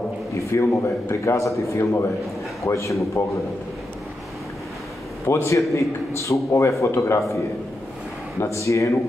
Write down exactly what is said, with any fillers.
i filmove, prikazati filmove koje ćemo pogledati. Podsjetnik su ove fotografije na cijenu